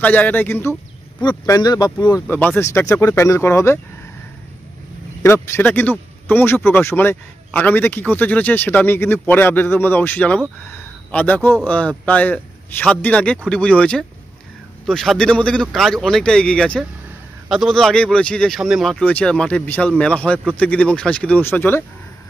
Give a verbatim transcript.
ফাঁকা জায়গাটায় কিন্তু পুরো প্যান্ডেল বা পুরো বাসের স্ট্রাকচার করে প্যান্ডেল করা হবে। এবার সেটা কিন্তু ক্রমশ প্রকাশ্য, মানে আগামীতে কী করতে চলেছে সেটা আমি কিন্তু পরে আপডেটের মধ্যে অবশ্যই জানাবো। আর দেখো প্রায় সাত দিন আগে খুঁটি পুজো হয়েছে, তো সাত দিনের মধ্যে কিন্তু কাজ অনেকটা এগিয়ে গেছে। আর তোমাদের আগেই বলেছি যে সামনে মাঠ রয়েছে, আর মাঠে বিশাল মেলা হয় প্রত্যেক দিন এবং সাংস্কৃতিক অনুষ্ঠান চলে।